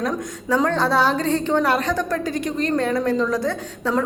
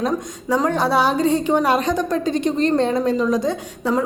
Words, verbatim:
നമ്മൾ അത് ആഗ്രഹിക്കുവാൻ അർഹതപ്പെട്ടിരിക്കുകയും വേണമെന്നുള്ളത് നമ്മൾ